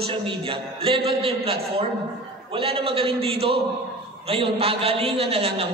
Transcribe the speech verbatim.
social media, level na yung platform. Wala na magaling dito. Ngayon, pagalingan na lang ng